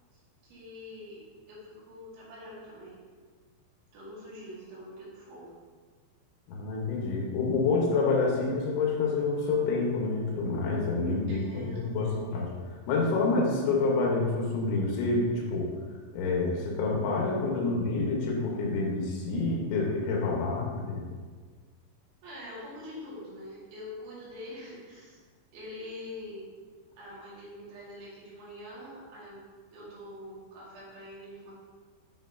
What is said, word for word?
que eu fico trabalhando também, todos os dias, então não tenho folga. Ah, entendi. O, o bom de trabalhar assim é que você pode fazer o seu tempo, né, e tudo mais, ali, Uhum. boa essa parte. Mas me fala mais desse teu trabalho com seu sobrinho. Você, tipo, é, você trabalha cuidando dele, tipo, que é babysitter, que é babá dele? É, é um pouco de tudo, né? Eu cuido dele, ele, a mãe dele me traz ele aqui de manhã, aí eu, eu dou café pra ele de manhã.